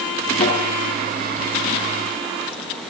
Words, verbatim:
(no speech)